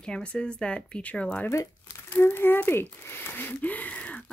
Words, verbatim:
canvases that feature a lot of it, I'm happy.